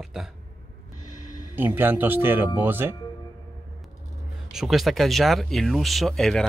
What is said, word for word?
Impianto stereo Bose. Su questa Kadjar il lusso è veramente